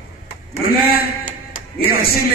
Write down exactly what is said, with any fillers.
म्हणून मी